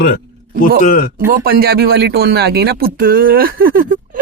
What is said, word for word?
पुत वो, वो पंजाबी वाली टोन में आ गई ना पुत।